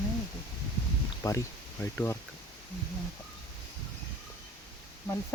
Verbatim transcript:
പറി white work മത്സ്യം